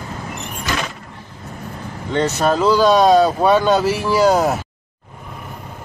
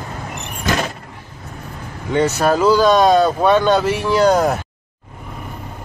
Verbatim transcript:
Les saluda Juana Viña.